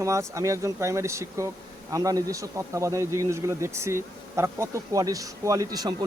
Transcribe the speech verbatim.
সমাজ, আমি একজন প্রাইমারি শিক্ষক, আমরা নিজস্ব তত্ত্বাবধানে যে জিনিসগুলো দেখছি তারা কত কোয়ালিটি কোয়ালিটি সম্পন্ন